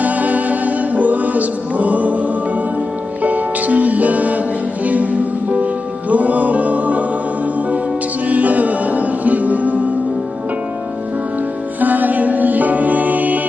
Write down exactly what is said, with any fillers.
was born to love you, born to love you. I